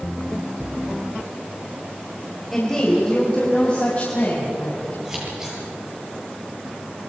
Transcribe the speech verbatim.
Indeed, you'll do no such thing.